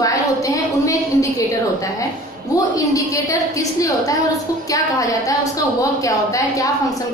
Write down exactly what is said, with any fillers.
wire होते हैं उनमें एक इंडिकेटर होता है, वो इंडिकेटर किस लिए होता है और उसको क्या कहा जाता है, उसका वर्क क्या होता है, क्या फंक्शन